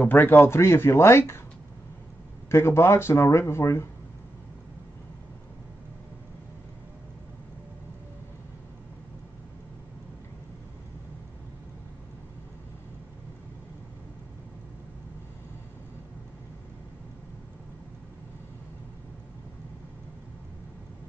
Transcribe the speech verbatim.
I'll break all three if you like. Pick a box and I'll rip it for you.